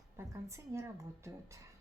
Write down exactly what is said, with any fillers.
По концы не работают.